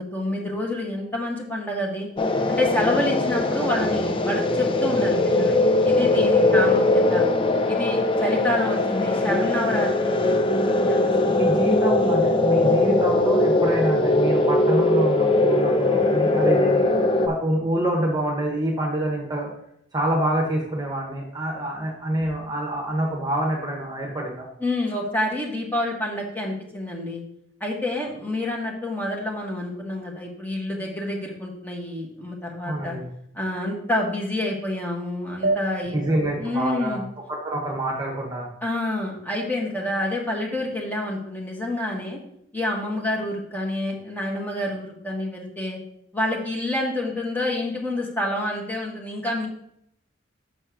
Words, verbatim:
తొమ్మిది రోజులు ఎంత మంచి పండగది. అంటే సెలవులిచ్చినప్పుడు వాళ్ళని వాళ్ళకి చెప్తూ ఉండాలి పిల్లలకి. ఇది దీని ప్రాముఖ్యత. ఇది చలికాలం వచ్చింది. శరన్నవరాత్రులు మీ జీవితం అంటే మీ జీవితంలో ఎప్పుడైనా అంటే మీరు పట్టణంలో ఉన్నప్పుడు ఉన్నప్పుడు అదే ప ఊర్లో ఉంటే బాగుండేది. ఈ పండుగని ఇంత చాలా బాగా చేసుకునేవాడిని ఆహ్, ఆహ్, అనే అలా అన్న ఒక భావన ఎప్పుడైనా ఏర్పడిందా? హ్మ్. ఒకసారి దీపావళి పండగకి అనిపించిందండి. అయితే మీరన్నట్టు మొదట్లో మనం అనుకున్నాం గదా! ఇప్పుడు ఇల్లు దగ్గర దగ్గరకుంటున్నాయి. హ్మ్. తర్వాత అవునండి. ఆహ్, అంతా బిజీ అయిపోయాము. అంతా ఈ బిజీ లైఫ్ బాగా హ్మ్. ఒకరితోని ఒకరు మాట్లాడకుండా ఆ! అయిపోయింది కదా! అదే పల్లెటూరికెళ్ళామనుకోండి నిజంగానే ఈ అమ్మమ్మ గారి ఊరికి కానీ, నాయనమ్మ గారి ఊరికి కానీ వెళ్తే వాళ్ళకి ఇల్లెంతుంటుందో ఇంటి ముందు స్థలం అంతే ఉంటుంది. ఇంకా